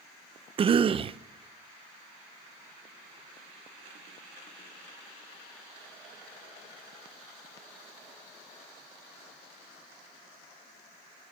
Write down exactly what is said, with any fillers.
(no speech)